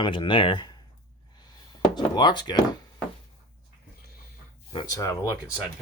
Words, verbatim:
damage in there. So the lock's good. Let's have a look at side